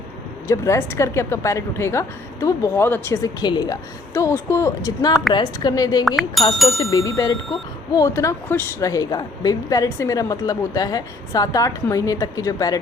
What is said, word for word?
जब रेस्ट करके आपका पैरेट उठेगा तो वो बहुत अच्छे से खेलेगा। तो उसको जितना आप रेस्ट करने देंगे, ख़ासतौर से बेबी पैरेट को, वो उतना खुश रहेगा। बेबी पैरेट से मेरा मतलब होता है सात आठ महीने तक के जो पैरेट